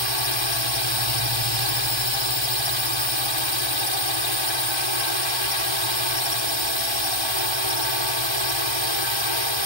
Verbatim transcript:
(no speech)